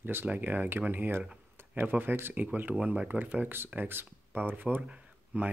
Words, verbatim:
just like uh, given here. F of x equal to one by twelve x x power four